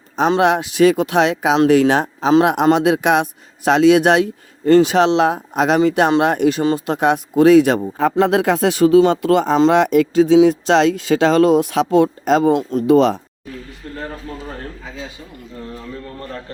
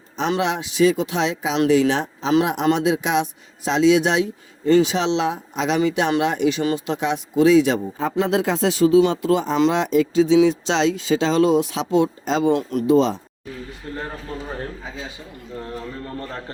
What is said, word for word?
আমরা সে কথায় কান দেই না, আমরা আমাদের কাজ চালিয়ে যাই। ইনশাআল্লাহ আগামীতে আমরা এই সমস্ত কাজ করেই যাব। আপনাদের কাছে শুধুমাত্র আমরা একটি জিনিস চাই, সেটা হলো সাপোর্ট এবং দোয়া। বিসমিল্লাহির রহমানির রহিম। আগে আসো। আমি মোহাম্মদ